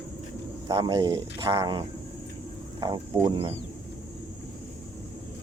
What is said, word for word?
ตามไอ้ทางทางปูนนะ